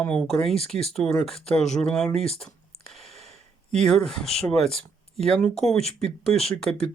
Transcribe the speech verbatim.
Український історик та журналіст Ігор Швець. Янукович підпише капітуляцію